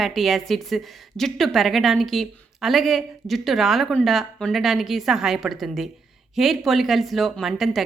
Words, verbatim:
Fatty acids జుట్టు పెరగడానికి అలాగే జుట్టు రాలకుండా ఉండడానికి సహాయపడుతుంది. హెయిర్ ఫాలికల్స్లో మంటను